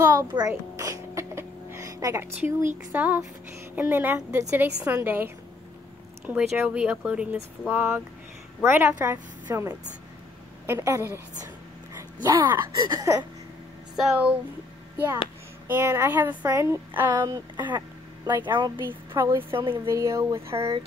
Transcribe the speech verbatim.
fall break. And I got two weeks off, and then after, today's Sunday, which I will be uploading this vlog right after I film it and edit it. Yeah. So yeah, and I have a friend. Um, her, like I'll be probably filming a video with her